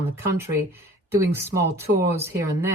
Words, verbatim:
the country, doing small tours here and there.